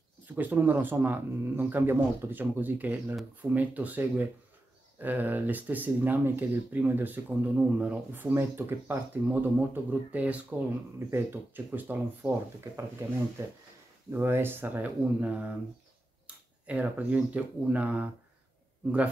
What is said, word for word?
Su questo numero insomma non cambia molto, diciamo così che il fumetto segue eh, le stesse dinamiche del primo e del secondo numero, un fumetto che parte in modo molto grottesco, ripeto, c'è questo Alan Ford che praticamente doveva essere un, era praticamente una, un grafico